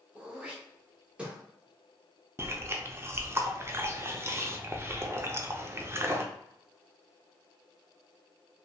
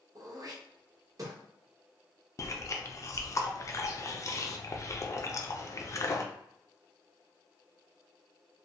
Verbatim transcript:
(no speech)